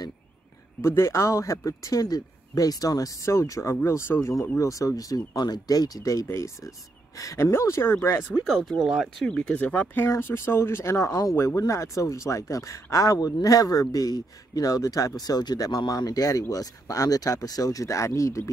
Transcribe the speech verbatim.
But they all have pretended based on a soldier, a real soldier, and what real soldiers do on a day-to-day basis. And military brats, we go through a lot too, because if our parents are soldiers in our own way, we're not soldiers like them. I would never be, you know, the type of soldier that my mom and daddy was, but I'm the type of soldier that I need to be.